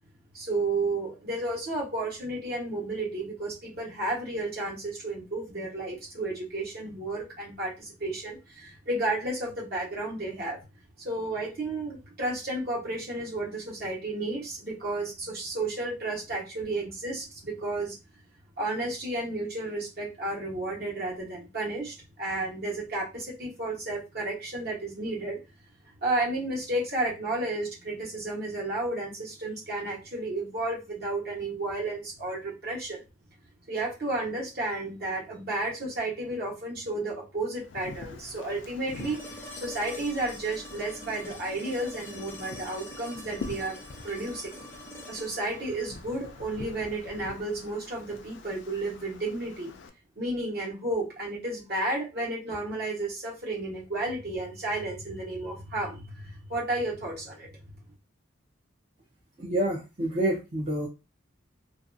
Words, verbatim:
So there's also opportunity and mobility because people have real chances to improve their lives through education, work, and participation, regardless of the background they have. So I think trust and cooperation is what the society needs because so- social trust actually exists because honesty and mutual respect are rewarded rather than punished, and there's a capacity for self correction that is needed. uh, I mean, mistakes are acknowledged, criticism is allowed, and systems can actually evolve without any violence or repression. So, you have to understand that a bad society will often show the opposite patterns. So, ultimately, societies are judged less by the ideals and more by the outcomes that they are producing. A society is good only when it enables most of the people to live with dignity, meaning, and hope, and it is bad when it normalizes suffering, inequality, and silence in the name of harm. What are your thoughts on it? Yeah, great. The